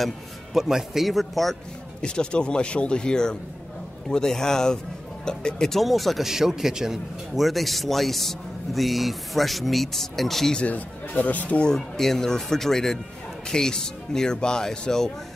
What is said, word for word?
Um, but my favorite part is just over my shoulder here, where they have, it's almost like a show kitchen where they slice the fresh meats and cheeses that are stored in the refrigerated case nearby. So